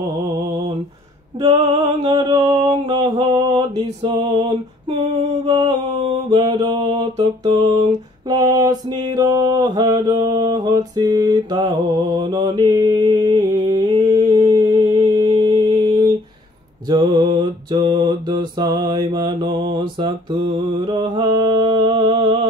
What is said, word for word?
Dang adong na hot di son Muba uba do tok tong Las ni do hado hot si taono ni Jod jod do sai mano sak tu roha